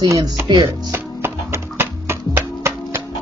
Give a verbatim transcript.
seeing spirits.